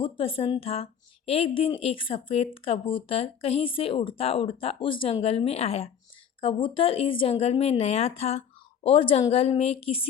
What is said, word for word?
बहुत पसंद था। एक दिन एक सफ़ेद कबूतर कहीं से उड़ता उड़ता उस जंगल में आया। कबूतर इस जंगल में नया था और जंगल में किसी